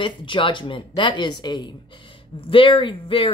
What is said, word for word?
with judgment. That is a very, very